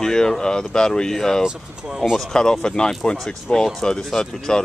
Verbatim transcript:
Here uh, the battery uh, almost cut off at nine point six volts, so I decided to charge